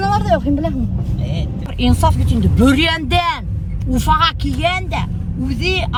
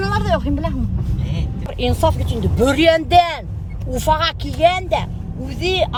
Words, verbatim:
Bunlar da bakayım bilahım. Evet. İnsaf gücündü. Börüyenden, ufağa kilgende, uzi